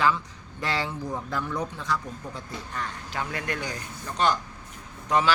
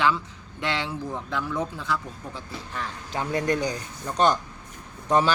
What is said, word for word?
จำแดงบวกดำลบนะครับผมปกติอ่าจำเล่นได้เลยแล้วก็ต่อมา